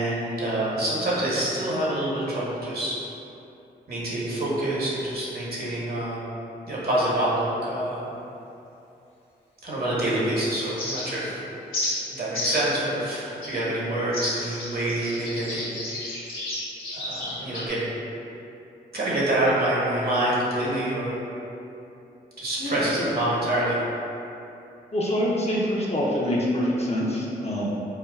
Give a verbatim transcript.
And uh, sometimes I still have a little bit of trouble just maintaining focus and just maintaining um, you know positive outlook uh, kind of on a daily basis. So I'm not sure if that makes sense or if, if you have any words, any ways maybe I can uh, you know get kind of get that out of my, my mind completely or just suppress it momentarily. Well, so I would say, first off, it makes perfect sense. Um,